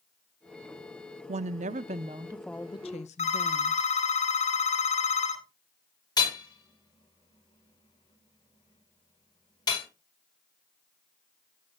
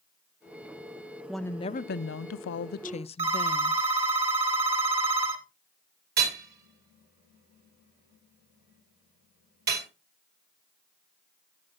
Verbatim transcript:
One had never been known to follow the chase in vain.